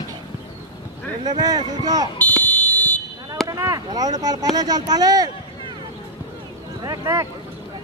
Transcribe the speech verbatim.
ले बे सूर्य चला उड़ा ना चला उड़ा पाले चल पाले देख देख